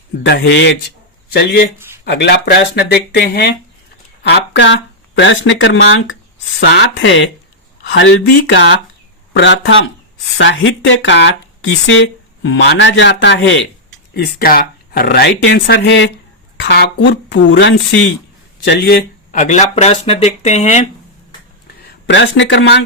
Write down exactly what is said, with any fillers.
दहेज। चलिए अगला प्रश्न देखते हैं। आपका प्रश्न क्रमांक सात है, हल्बी का प्रथम साहित्यकार किसे माना जाता है? इसका राइट आंसर है ठाकुर पूरन सिंह। चलिए अगला प्रश्न देखते हैं। प्रश्न क्रमांक